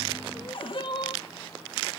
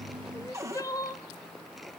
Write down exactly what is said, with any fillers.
(no speech)